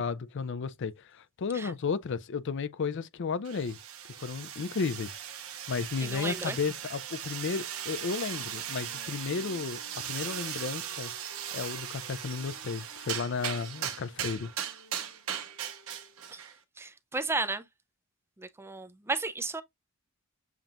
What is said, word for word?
do que eu não gostei. Todas as outras, eu tomei coisas que eu adorei, que foram incríveis. Mas me vem à cabeça, o primeiro, eu, eu lembro, mas o primeiro, a primeira lembrança é o do café que eu não gostei. Foi lá na Oscar Freire. Pois é, né? Ver como... Mas isso